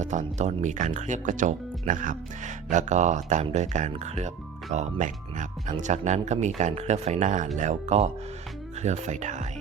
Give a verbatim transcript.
ตอนต้นมีการเคลือบกระจกนะครับแล้วก็ตามด้วยการเคลือบล้อแม็กนะครับหลังจากนั้นก็มีการเคลือบไฟหน้าแล้วก็เคลือบไฟท้าย